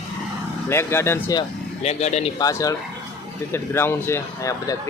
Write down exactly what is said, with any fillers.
Lake garden છે. Lake ગાર્ડનની પાછળ cricket ground છે. અહીંયા બધા